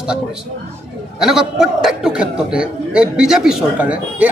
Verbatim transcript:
কৰিছে। এনেকুৱা প্ৰত্যেকটো ক্ষেত্ৰতে এই বিজেপি চৰকাৰে এই